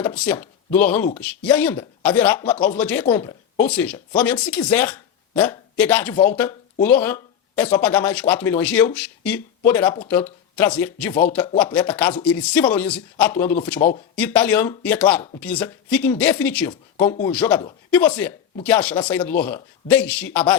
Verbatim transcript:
por cento do Lohan Lucas. E ainda haverá uma cláusula de recompra. Ou seja, o Flamengo, se quiser, né, pegar de volta o Lohan, é só pagar mais quatro milhões de euros e poderá, portanto, trazer de volta o atleta, caso ele se valorize atuando no futebol italiano. E, é claro, o Pisa fica em definitivo com o jogador. E você, o que acha da saída do Lohan? Deixe abaixo.